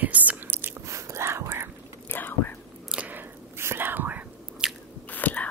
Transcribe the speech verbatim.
is flower, flower, flower, flower,